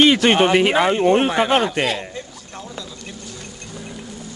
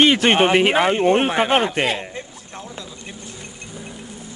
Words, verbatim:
火ついとで、あ、お湯かかるって。